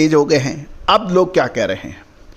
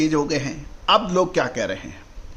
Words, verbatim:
तेज हो गए हैं। अब लोग क्या कह रहे हैं,